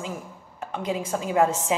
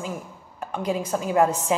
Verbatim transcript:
I'm getting something about a